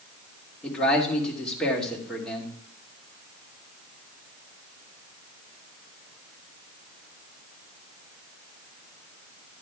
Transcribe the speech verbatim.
"It drives me to despair," said Ferdinand.